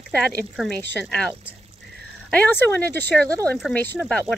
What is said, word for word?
check that information out. I also wanted to share a little information about what